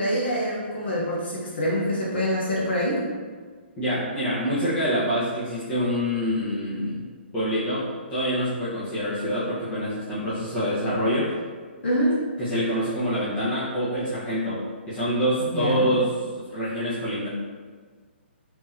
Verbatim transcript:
Hay como deportes extremos que se pueden hacer por ahí. Ya, mira, muy cerca de La Paz existe un pueblito, todavía no se puede considerar ciudad porque apenas está en proceso de desarrollo, Ajá. que se le conoce como La Ventana o El Sargento, que son dos, Ya. dos regiones colindantes.